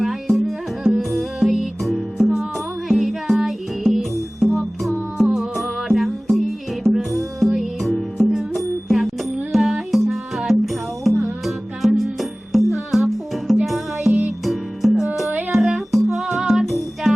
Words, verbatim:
ไปเลยขอให้ได้พบพ่อดังที่เปรยถึงจากหลายชาติเขามากันน่าภูมิใจเคยรับพร